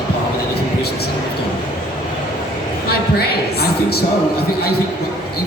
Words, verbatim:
Are there different Christmas in the film? My praise? I think so. I think, I think